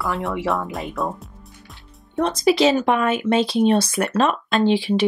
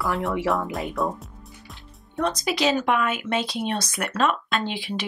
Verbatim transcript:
on your yarn label. You want to begin by making your slip knot, and you can do